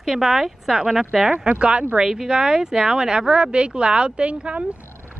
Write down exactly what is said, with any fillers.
Came by, it's that one up there. I've gotten brave, you guys. Now whenever a big loud thing comes,